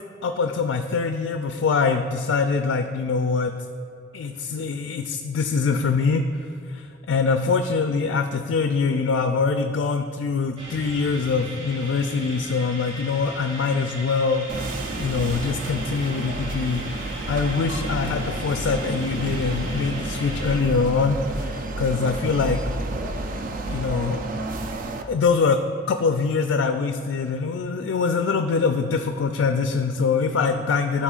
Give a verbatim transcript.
up until my third year before I decided, like, you know what, it's it's this isn't for me. And unfortunately, after third year, you know, I've already gone through three years of university, so I'm like, you know what, I might as well, you know, just continue with the degree. I wish I had the foresight that you did and made the switch earlier on, because I feel like, you know, those were a couple of years that I wasted, and it was, it was a little bit of a difficult transition. So if I banged it out